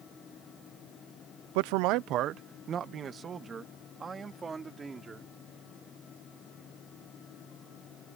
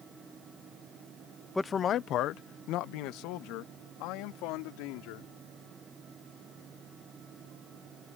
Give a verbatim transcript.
But for my part, not being a soldier, I am fond of danger.